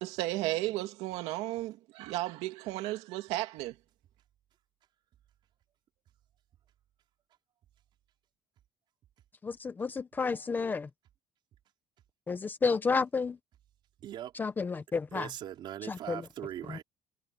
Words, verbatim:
to say, hey, what's going on? Y'all Bitcoiners, what's happening? What's the, what's the price now? Is it still dropping? Yep. Dropping like that hot. That's at ninety-five point three right